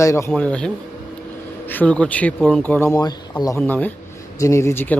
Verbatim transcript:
রহমানির রহিম। শুরু করছি পূরণ করুণাময় আল্লাহর নামে, যিনি রিজিকের